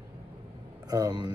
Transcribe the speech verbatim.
Um,